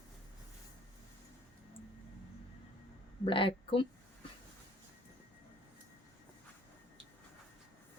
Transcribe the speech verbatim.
ബ്ലാക്കും